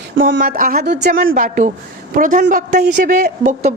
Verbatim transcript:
মোহাম্মদ আহাদুজ্জামান বাটু। প্রধান বক্তা হিসেবে বক্তব্য